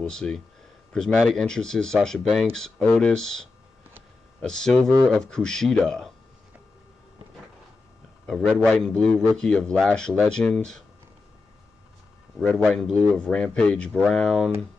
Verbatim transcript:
We'll see. Prismatic entrances, Sasha Banks, Otis, a silver of Kushida, a red, white, and blue rookie of Lash Legend, red, white, and blue of Rampage Brown,